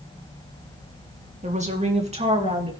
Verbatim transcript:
There was a ring of tar around it.